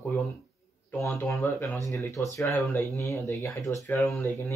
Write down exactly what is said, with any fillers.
कोयम तोंगान तोंगान ब कनोसिन लिथोस्फियर है हम लेनी अदगी हाइड्रोस्फियर हम लेगनी